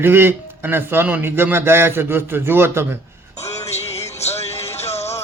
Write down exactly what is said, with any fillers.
ગઢવી અને સોનુ નિગમે ગાયા છે. દોસ્તો જુઓ તમે.